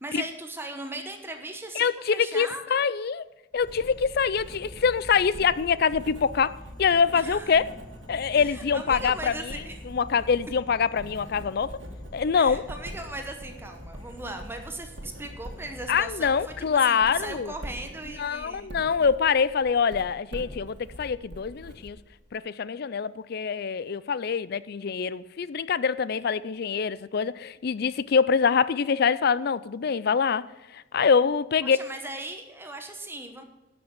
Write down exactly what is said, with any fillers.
Mas aí tu saiu no meio da entrevista? Assim, eu tive fechar? que sair. Eu tive que sair. Eu tive... Se eu não saísse, a minha casa ia pipocar. E eu ia fazer o quê? Eles iam amiga, pagar pra assim... mim uma casa. Eles iam pagar pra mim uma casa nova? Não. Amiga, mas assim, calma. Vamos lá. Mas você explicou pra eles a situação? Ah, não, foi, tipo, claro. Você saiu correndo e... Não, não. Eu parei e falei, olha, gente, eu vou ter que sair aqui dois minutinhos pra fechar minha janela, porque eu falei, né, que o engenheiro... Fiz brincadeira também, falei com o engenheiro, essas coisas, e disse que eu precisava rapidinho fechar. Eles falaram, não, tudo bem, vai lá. Aí eu peguei... Poxa, mas aí eu acho assim, vamos...